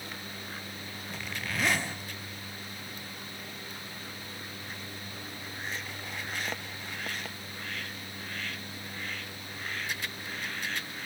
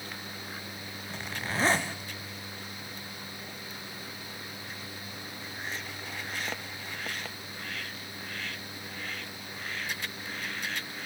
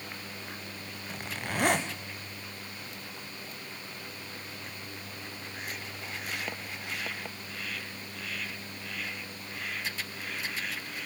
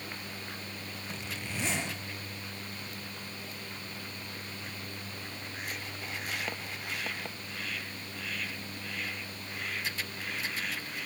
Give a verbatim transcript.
(no speech)